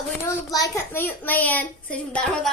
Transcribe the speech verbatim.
Abone olup like atmayı unutmayın. Saçım darmadan.